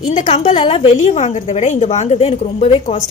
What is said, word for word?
இந்த கம்பல் எல்லாம் வெளியே வாங்குறதை விட இங்க வாங்குறது எனக்கு ரொம்பவே காஸ்ட்லி